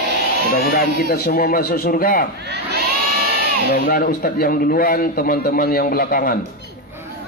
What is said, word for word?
Mudah-mudahan kita semua masuk surga. Mudah-mudahan Ustadz yang duluan, teman-teman yang belakangan.